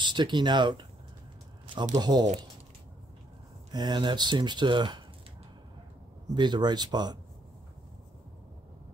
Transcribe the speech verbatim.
sticking out of the hole, and that seems to be the right spot.